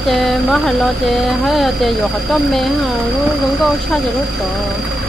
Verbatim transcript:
这马还老这还要得有好多梅哈，如能够差就多。